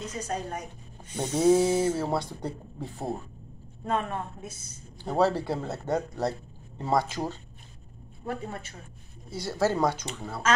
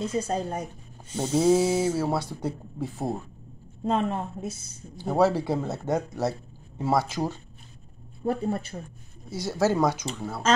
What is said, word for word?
This is I like. Maybe we must take before. No, no. This. And why became like that? Like immature? What immature? Is very mature now.